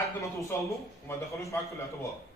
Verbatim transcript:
لحد ما توصل له وما تدخلوش معاك في الاعتبار.